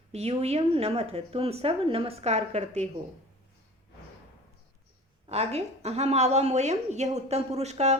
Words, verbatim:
यूयम नमः, तुम सब नमस्कार करते हो। आगे अहम आवाम वयम, यह उत्तम पुरुष का